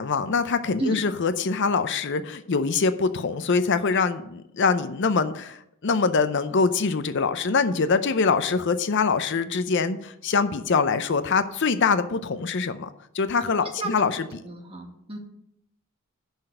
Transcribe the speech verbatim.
忘，那他肯定是嗯。和其他老师有一些不同，所以才会让让你那么那么地能够记住这个老师。那你觉得这位老师和其他老师之间相比较来说，他最大的不同是什么？就是他和老其他最大的不老师比。同哈，嗯。